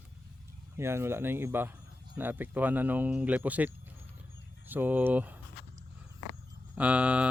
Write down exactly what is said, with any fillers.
Yan, wala na yung iba. Naapektuhan na nung glyphosate. So, ah uh,